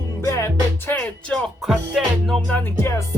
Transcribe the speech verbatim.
배배 태적 갓대 놈 나는 겠어